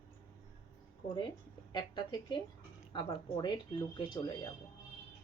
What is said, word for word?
করে একটা থেকে আবার পরের লুকে চলে যাব।